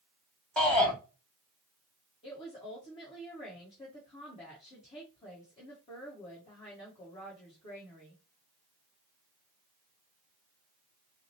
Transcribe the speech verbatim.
It was ultimately arranged that the combat should take place in the fir wood behind Uncle Roger's granary.